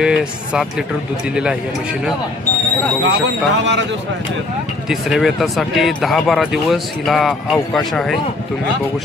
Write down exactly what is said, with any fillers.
सात लिटर दूध दिलेलं आहे या म्हशीनं, बघू शकता. तिसऱ्या वेतासाठी दहा बारा दिवस हिला अवकाश आहे, तुम्ही बघू शकता.